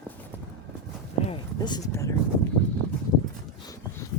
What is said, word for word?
Alright, this is better.